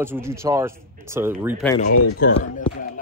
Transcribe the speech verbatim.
How much would you charge to repaint a whole car?